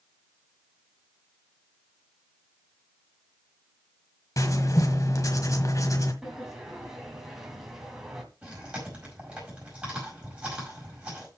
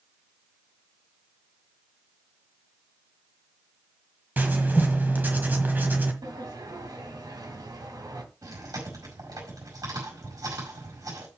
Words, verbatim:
(no speech)